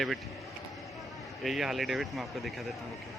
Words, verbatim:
David, यही Harley David मैं आपको दिखा देता हूँ।